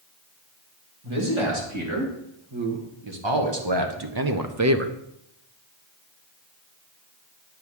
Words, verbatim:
Visit asked Peter, who is always glad to do anyone a favor.